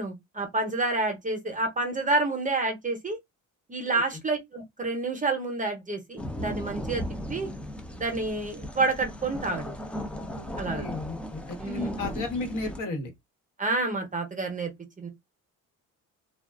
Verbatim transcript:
ఆ పంచదార యాడ్ చేసి ఆ పంచదార ముందే యాడ్ చేసి, ఈ ఓకే. లాస్ట్‌లో ఒక రెండు నిమిషాల ముందు యాడ్ చేసి, దాన్ని మంచిగా తిప్పి, దాన్ని వడకట్టుకొని తాగడం. అలాగా. ఓహ్! ఓకే. అయితే మీ హ్మ్. తాతగారు మీకు నేర్పారండి. ఆ! మా తాతగారు నేర్పించింది.